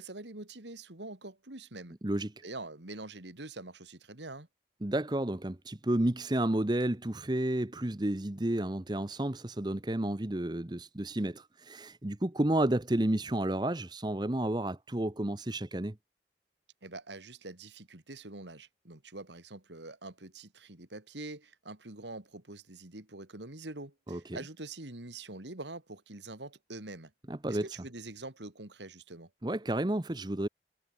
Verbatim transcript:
Ça va les motiver, souvent encore plus même. Logique. D'ailleurs, heu, mélanger les deux, ça marche aussi très bien, hein. D'accord, donc un petit peu mixer un modèle tout fait, plus des idées inventées ensemble, ça, ça donne quand même envie de de s de s'y mettre. Et du coup, comment adapter l'émission à leur âge, sans vraiment avoir à tout recommencer chaque année? Et bah, ajuste la difficulté selon l'âge. Donc, tu vois, par exemple, heu, un petit trie les papiers, un plus grand propose des idées pour économiser l'eau. OK. Ajoute aussi une mission libre, hein, pour qu'ils inventent eux-mêmes. Ah, pas Est-ce que bête tu ça. veux des exemples concrets, justement? Ouais, carrément, en fait, je voudrais